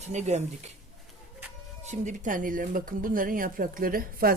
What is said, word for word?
İçine gömdük. Şimdi bir tanelerin bakın bunların yaprakları fazla.